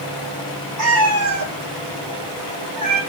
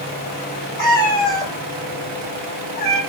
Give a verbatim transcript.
(no speech)